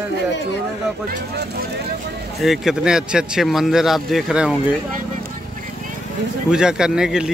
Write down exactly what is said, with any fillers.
चोरों का कुछ। ये कितने अच्छे अच्छे मंदिर आप देख रहे होंगे पूजा करने के लिए।